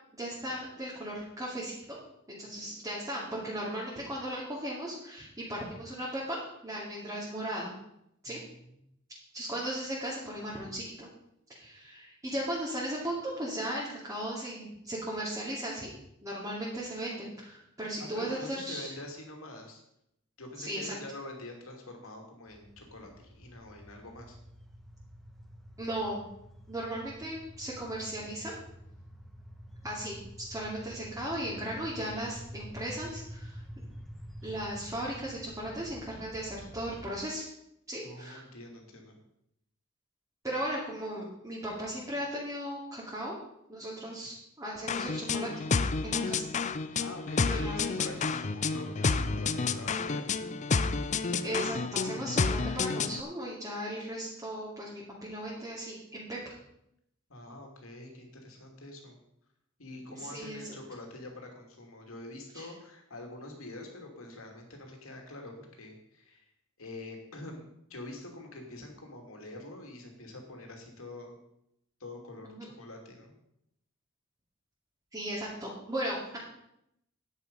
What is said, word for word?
Ya está del color cafecito, entonces ya está, porque normalmente cuando la cogemos y partimos una pepa, la almendra es morada, ¿sí? Entonces cuando se seca se pone marroncito. Y ya cuando está en ese punto, pues ya el cacao se, se comercializa así, normalmente se vende. Pero si Ah, tú pero vas a hacer, entonces se vende así nomás. Yo pensé sí, que eso ya exacto. lo vendían transformado como en chocolatina o en algo más. No, normalmente se comercializa así, solamente el secado y en grano y ya las empresas, las fábricas de chocolate se encargan de hacer todo el proceso, ¿sí? Oh, entiendo, entiendo. Pero bueno, como mi papá siempre ha tenido cacao, nosotros hacemos el chocolate en la casa. Ah, ok, es lo mismo para consumo propio, entonces, claro. Exacto, hacemos chocolate para consumo y ya el resto, pues mi papi lo vende así, en pepa. Ah, ok, qué interesante eso. ¿Y cómo Sí, hacen el exacto. chocolate ya para consumo? Yo he visto algunos videos, pero pues realmente no me queda claro porque eh, yo he visto como que empiezan como a molerlo y se empieza a poner así todo, todo color Ujú. chocolate, ¿no? Sí, exacto. Bueno,